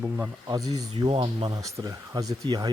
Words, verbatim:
bulunan Aziz Yoğan Manastırı, Hazreti Yahya